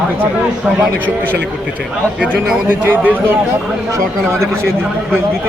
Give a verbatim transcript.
আমরা অনেক শক্তিশালী করতে চাই। এর জন্য আমাদের যে দেশ দরকার সরকার আমাদেরকে সেই দেশ দিতে